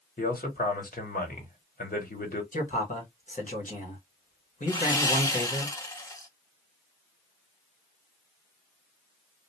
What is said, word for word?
He also promised him money, and that he would do— Dear Papa, said Georgiana, will you grant me one favor?